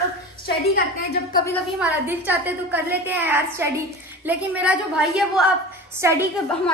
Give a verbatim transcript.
study करते हैं, जब कभी कभी हमारा दिल चाहता है तो कर लेते हैं यार स्टडी, लेकिन मेरा जो भाई है वो अब स्टडी के